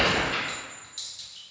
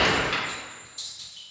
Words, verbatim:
(no speech)